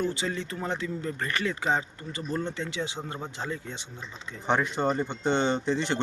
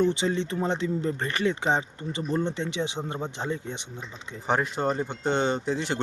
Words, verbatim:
उचलली तुम्हाला ते भेटलेत का? तुमचं बोलणं त्यांच्या संदर्भात झालंय का? या संदर्भात काही फॉरेस्टवाले फक्त त्या दिवशी